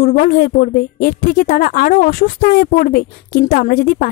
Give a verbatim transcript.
দুর্বল হয়ে পড়বে, এর থেকে তারা আরও অসুস্থ হয়ে পড়বে। কিন্তু আমরা যদি